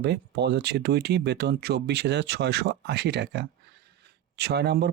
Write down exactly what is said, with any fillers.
হবে, পদ হচ্ছে দুইটি, বেতন চব্বিশ হাজার ছয়শো আশি টাকা। ছয় নম্বর